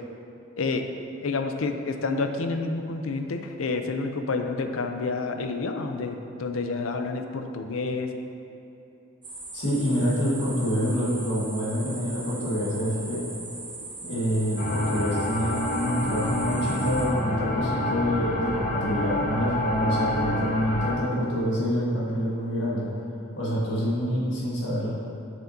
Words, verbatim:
Eh, digamos que estando aquí en el mismo continente, eh, es el único país donde cambia el idioma, donde, donde ya hablan es portugués. Sí, y mira que el portugués, lo, lo bueno que tiene el portugués es que eh, el portugués tiene como creo que un ochenta o noventa por ciento de, de, de habla alemán, o sea que literalmente entre portugués y el alemán es muy grande. O sea, tú sin, ni- sin saberlo